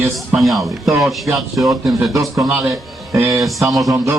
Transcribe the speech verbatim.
jest wspaniały. To świadczy o tym, że doskonale e, samorządowo